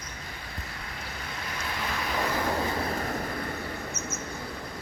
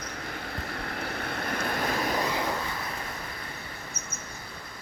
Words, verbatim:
(no speech)